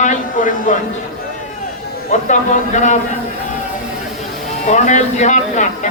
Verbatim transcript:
করিমগঞ্জ অধ্যাপক জনাব কর্নেল জিহাদ খান